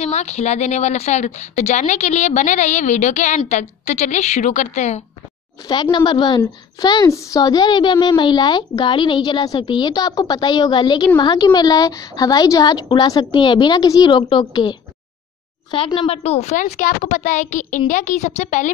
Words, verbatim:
दिमाग हिला देने वाले फैक्ट, तो जानने के लिए बने रहिए वीडियो के एंड तक। तो चलिए शुरू करते हैं। Fact number one, friends, Saudi Arabia में महिलाएं गाड़ी नहीं चला सकती, ये तो आपको पता ही होगा, लेकिन वहाँ की महिलाएं हवाई जहाज उड़ा सकती हैं बिना किसी रोक टोक के। फैक्ट नंबर टू, फ्रेंड्स, क्या आपको पता है कि इंडिया की सबसे पहली